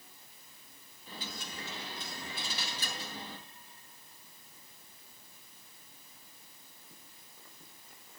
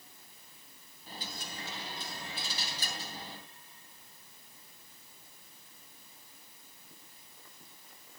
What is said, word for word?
(no speech)